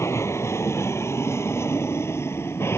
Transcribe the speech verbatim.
(no speech)